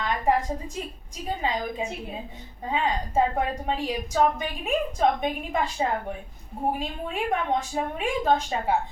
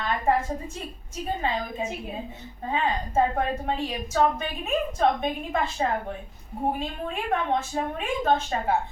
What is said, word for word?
আর তার সাথে চিকেন নাই ওই ক্যান্টিনে। হ্যাঁ, তারপরে তোমার ইয়ে চপ বেগনি চপ বেগনি পাঁচ টাকা করে, ঘুগনি মুড়ি বা মশলা মুড়ি দশ টাকা,